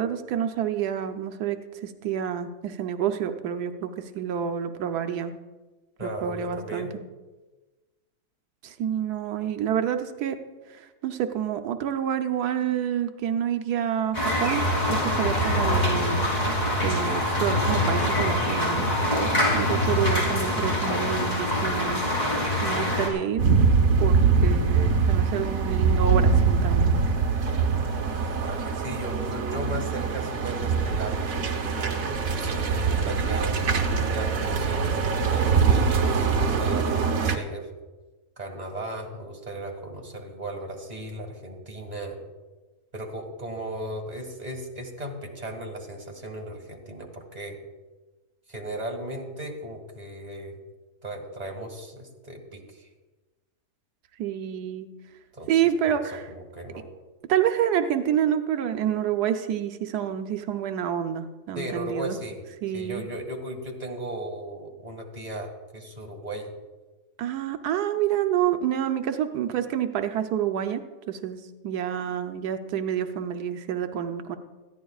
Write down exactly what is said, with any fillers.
La verdad es que no sabía, no sabía que existía ese negocio, pero yo creo que sí lo, lo probaría. Lo Ah, probaría yo bastante. también. Sí, no, y la verdad es que, no sé, como otro lugar igual que no iría a Japón, eso sería como eh, explorar como países de Latinoamérica, ¿sabes? Siento que también sería como un destino que me gustaría ir porque se me hace algo muy lindo, Brasil también. Vale, sí, yo, yo, yo más cerca sí veo de este lado de, de costa acá, sería hermoso Estados Unidos, me gustaría conocer Canadá, me gustaría conocer igual Brasil, Argentina, pero co- como, es, es, es campechana la sensación en Argentina, porque generalmente como que tra- traemos este pique, Sí, sí, entonces por pero eso como que no. eh, tal vez en Argentina no, pero en, en Uruguay sí, sí son, sí son buena onda, ¿tengo Sí, en Uruguay entendido? sí, sí, yo, yo, Sí. yo, yo tengo una tía que es uruguaya. Ah, ah, mira, no, no, en mi caso pues que mi pareja es uruguaya, entonces ya, ya estoy medio familiarizada con, con